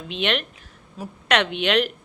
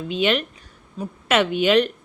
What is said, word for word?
அவியல், முட்டவியல்,